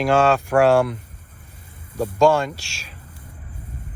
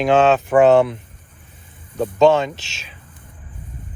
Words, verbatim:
off from the bunch